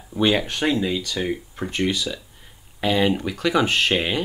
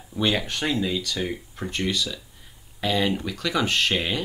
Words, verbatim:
we actually need to produce it. And we click on share.